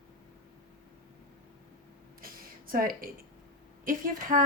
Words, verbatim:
So if you've had